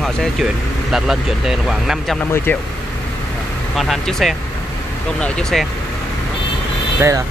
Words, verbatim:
Họ sẽ chuyển đặt lần chuyển tiền là khoảng năm trăm năm mươi triệu hoàn thành chiếc xe, công nợ chiếc xe. Đây là